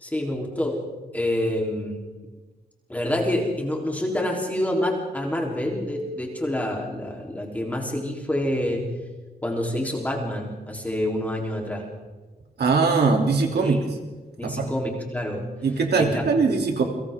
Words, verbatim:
Sí, me gustó. Eh, la verdad que no, no soy tan asiduo a, Mar- a Marvel. De, de hecho, la, la, la que más seguí fue cuando se hizo Batman hace unos años atrás. Ah, D C Comics. Sí, D C Aparte. Comics, claro. ¿Y qué tal? ¿Qué tal es D C Comics?